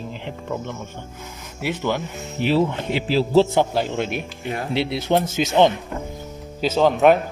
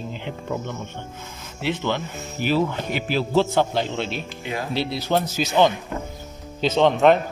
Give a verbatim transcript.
have problem also. This one, you if you good supply already, yeah. This one switch on, switch on, right?